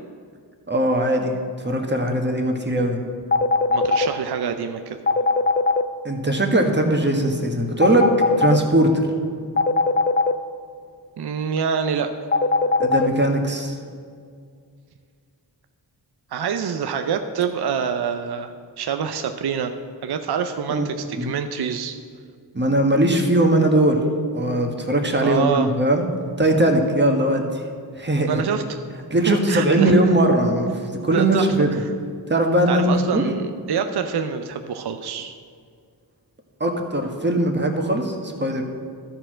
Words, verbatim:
اه عادي، اتفرجت على حاجات قديمة كتير أوي. ما ترشح لي حاجة قديمة كده. انت شكلك بتحب جيسون ستيسن، كنت اقول لك ترانسبورتر. مم، يعني لا. ده ميكانكس. عايز حاجات تبقى شبه سابرينا، حاجات عارف رومانتكس دوكيومنتريز. ما انا ماليش فيهم انا دول، ما بتفرجش عليهم انا، اه فاهم؟ تايتانيك يلا ودي. انا شفته. تلاقيك شفته سبعين مليون مرة، كل ده الناس تحفة. شافته. تعرف بقى انت ان عارف انا ما شفتوش. اصلا ايه اكتر فيلم بتحبه خالص؟ اكتر فيلم بحبه خالص سبايدر.